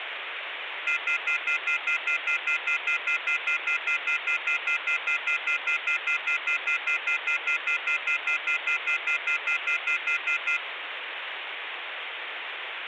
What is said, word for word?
(no speech)